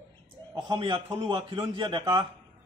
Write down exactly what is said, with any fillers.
অসমীয়া থলুৱা খিলঞ্জীয়া ডেকা